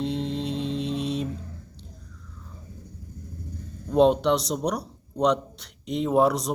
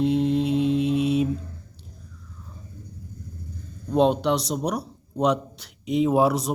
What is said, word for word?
wow তা জবর ওয়াত, এই ওয়ার